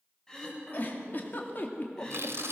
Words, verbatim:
I know.